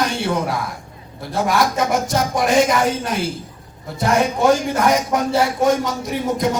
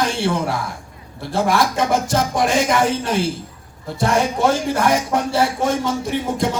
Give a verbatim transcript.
नहीं हो रहा है। तो जब आपका बच्चा पढ़ेगा ही नहीं तो चाहे कोई विधायक बन जाए, कोई मंत्री, मुख्यमंत्री